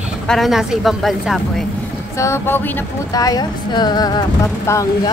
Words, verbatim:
Parang nasa ibang bansa po eh. So, pauwi na po tayo sa Pampanga.